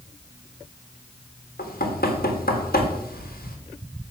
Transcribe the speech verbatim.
(no speech)